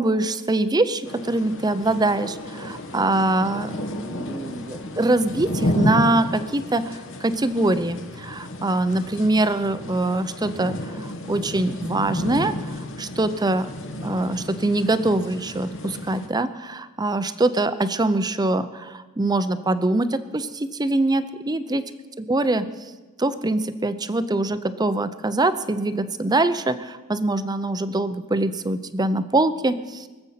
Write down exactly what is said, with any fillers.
Будешь свои вещи, которыми ты обладаешь, а, разбить их на какие-то категории. А, Например, э, что-то очень важное, что-то, э, что ты не готова еще отпускать, да, а, что-то, о чем еще можно подумать, отпустить или нет. И третья категория, то, в принципе, от чего ты уже готова отказаться и двигаться дальше. Возможно, оно уже долго пылится у тебя на полке,